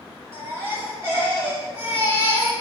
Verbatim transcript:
(no speech)